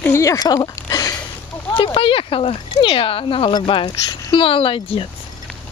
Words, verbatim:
Приехала. Ты поехала? Не, она улыбается. Молодец.